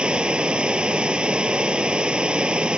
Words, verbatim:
(no speech)